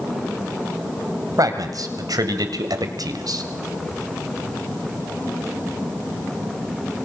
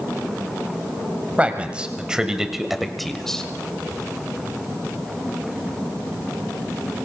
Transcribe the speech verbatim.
Fragments attributed to Epictetus.